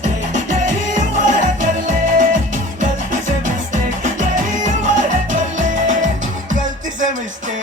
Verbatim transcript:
(no speech)